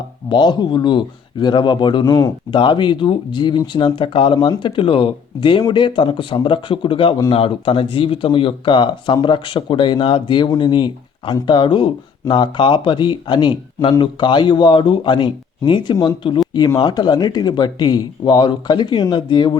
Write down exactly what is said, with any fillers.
బాహువులు విరవబడును. దావీదు జీవించినంత కాలమంతటిలో దేవుడే తనకు సంరక్షకుడుగా ఉన్నాడు. తన జీవితం యొక్క సంరక్షకుడైన దేవునిని అంటాడు, నా కాపరి అని, నన్ను కాయువాడు అని. నీతిమంతులు ఈ మాటలన్నిటిని బట్టి వారు కలిగి ఉన్న దేవుని